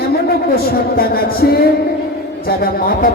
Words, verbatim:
এমন একটা সন্তান আছে যারা মা